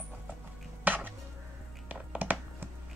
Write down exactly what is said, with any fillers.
(no speech)